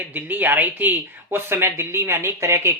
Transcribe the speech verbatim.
दिल्ली आ रही थी। उस समय दिल्ली में अनेक तरह के